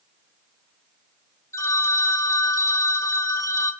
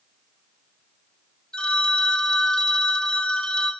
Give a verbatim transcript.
(no speech)